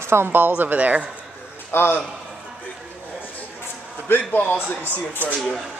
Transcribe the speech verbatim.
Foam balls over there. Um, the big balls that you see in front of you